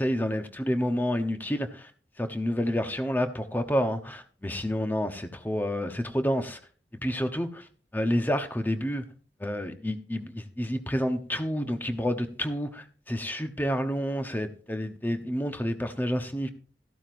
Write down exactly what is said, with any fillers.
sais, ils enlèvent tous les moments inutiles. Ils sortent une nouvelle version, là, pourquoi pas, hein. Mais sinon, non, c'est trop, euh, c'est trop dense. Et puis surtout, euh, les arcs au début, euh, ils, ils- ils- ils y présentent tout, donc ils brodent tout. C'est super long. c'est- t'as des- des- ils montrent des personnages insignifiants